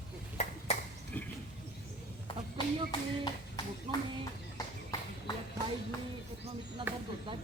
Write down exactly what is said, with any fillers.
अब कईयों के घुटनों में या थाई में इतना दर्द होता है।